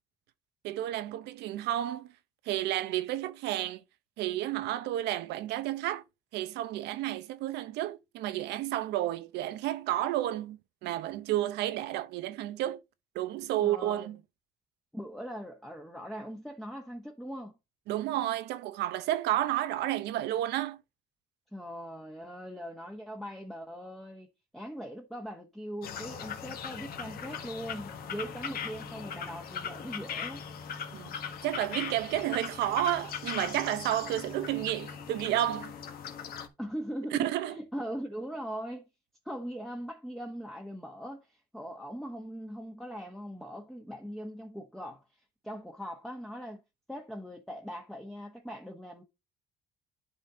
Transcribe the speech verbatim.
Thì tôi làm công ty truyền thông, thì làm việc với khách hàng, thì họ tôi làm quảng cáo cho khách. Thì xong dự án này sếp hứa thăng chức, nhưng mà dự án xong rồi, dự án khác có luôn mà vẫn chưa thấy đả động gì đến thăng chức. Đúng xu Ờ, luôn. bữa là rõ, rõ ràng ông sếp nói là thăng chức đúng không? Đúng rồi, trong cuộc họp là sếp có nói rõ ràng như vậy luôn á. Trời ơi, lời nói giao bay bà ơi. Đáng lẽ lúc đó bà phải kêu cái ông sếp đó viết cam kết luôn. Giấy trắng mực đen xong rồi bà đòi thì dễ dễ. Chắc là viết cam kết thì hơi khó á, nhưng mà chắc là sau tôi sẽ rút kinh nghiệm, tôi ghi âm. Ừ đúng rồi. Xong ghi âm, bắt ghi âm lại rồi mở. Ổ- Ổng mà không không có làm, không mở cái bản ghi âm trong cuộc họp. Trong cuộc họp á, nói là sếp là người tệ bạc vậy nha, các bạn đừng làm